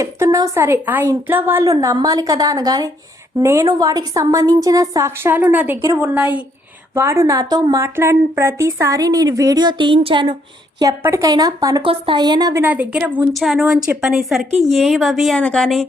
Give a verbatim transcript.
చెప్తున్నావు సరే, ఆ ఇంట్లో వాళ్ళు నమ్మాలి కదా అనగానే, నేను వాడికి సంబంధించిన సాక్ష్యాలు నా దగ్గర ఉన్నాయి. వాడు నాతో మాట్లాడిన ప్రతిసారి నేను వీడియో తీయించాను, ఎప్పటికైనా పనికొస్తాయని అవి నా దగ్గర ఉంచాను అని చెప్పనేసరికి ఏవవి అనగానే,